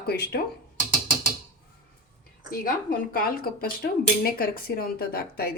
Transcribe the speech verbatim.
ಹಾಕು ಇಷ್ಟು. ಈಗ ಒಂದು ಕಾಲು ಕಪ್ಪಷ್ಟು ಬೆಣ್ಣೆ ಕರಗಿಸಿರೋ ಅಂಥದ್ದು ಹಾಕ್ತಾಯಿದ್ದೀನಿ.